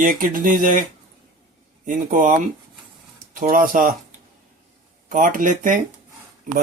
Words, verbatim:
ये किडनीज है, इनको हम थोड़ा सा काट लेते हैं।